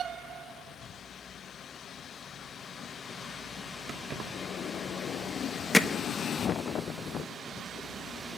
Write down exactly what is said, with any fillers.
(no speech)